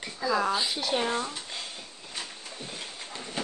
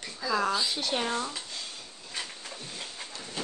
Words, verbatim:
好，谢谢哦。